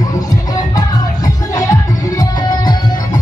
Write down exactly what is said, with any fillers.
(no speech)